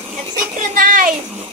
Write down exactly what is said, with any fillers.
and synchronize.